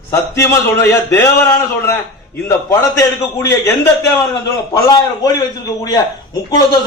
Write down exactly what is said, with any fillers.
சத்தியமா சொல்றேன், தேவரான சொல்றேன், இந்த படத்தை எடுக்கக்கூடிய எந்த தேவரும் பல்லாயிரம் கோடி வச்சிருக்கக்கூடிய முக்குளத்தோர்